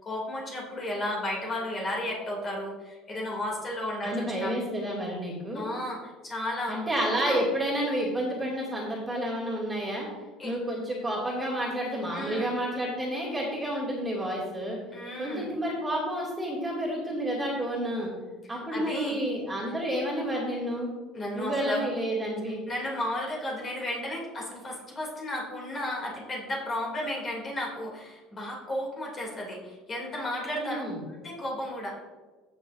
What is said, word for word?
కోపమొచ్చినప్పుడు ఎలా బయట వాళ్ళు ఎలా రియాక్ట్ అవుతారు? ఏదైనా హాస్టల్‌లో అని ఉండాల్సొచ్చినా భయమేసేదా మరి నీకు? ఆ! చాలా. అంటే అలా ఎప్పుడైనా నువ్వు ఇబ్బంది పడిన సందర్భాలేమన్నా ఉన్నాయా? ఇ నువ్వు కొంచెం కోపంగా మాట్లాడితే హ్మ్. మామూలుగా మాట్లాడితేనే గట్టిగా ఉంటుంది నీ వాయిసు. కొంచెం హ్మ్. మరి కోపం వస్తే ఇంకా పెరుగుతుంది గదా! టోను. అప్పుడు అది మరి అందరూ ఏమనేవారు నిన్ను? నన్ను నువ్వెలా అసల ఫీలయ్యేదానివి? నన్ను మామూలుగా కాదు. నేను వెంటనే అసలు ఫస్ట్ ఫస్ట్ నాకున్న అతి పెద్ద ప్రాబ్లమ్ ఏంటంటే నాకు బాగా కోపమొచ్చేస్తది. ఎంత మాట్లాడతానో హుహు. అంతే కోపం గూడా.